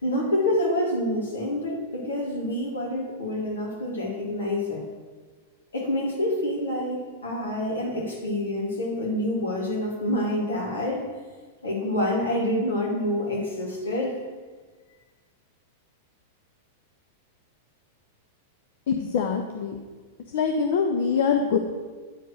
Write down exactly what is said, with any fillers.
Not because it was missing, but because we weren't old enough to recognize it. It makes me feel like I am experiencing a new version of my dad, like one I did not know existed. Exactly. It's like, you know, we are